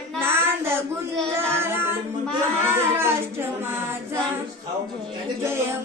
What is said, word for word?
नांद गुंजला महाराष्ट्र माझा जय